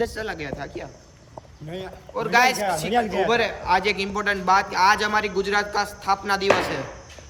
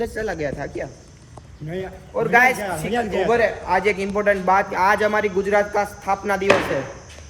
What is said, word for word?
चला गया था क्या? नहीं। और गाइस, ऊपर है आज एक इम्पोर्टेंट बात, आज हमारी गुजरात का स्थापना दिवस है।